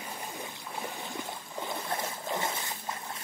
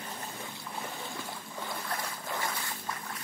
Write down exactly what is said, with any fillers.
(no speech)